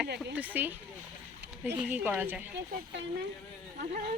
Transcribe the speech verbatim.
দেখি কি করা যায়।